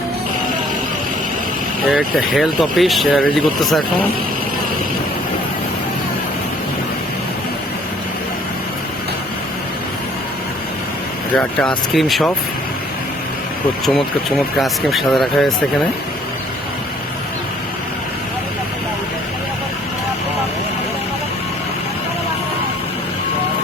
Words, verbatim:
একটা health office ready করতেছে এখন। একটা আইসক্রিম শপ, খুব চমৎকার চমৎকার আইসক্রিম সাজা রাখা হয়েছে এখানে।